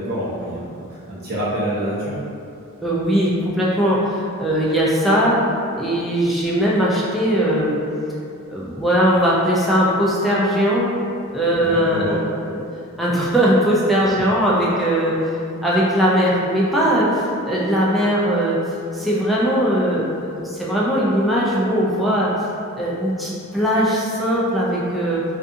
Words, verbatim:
D'accord, oui, un un petit rappel à la nature. Heu, oui, complètement, heu, il y a ça et j'ai même acheté, hem, heu, ouais, on va appeler ça un poster géant, Ouais, je heu, vois. un un poster géant avec, heu, avec la mer, mais pas, heu, la mer, heu, c'est vraiment, heu, c'est vraiment une image où on voit, heu, une petite plage simple avec, heu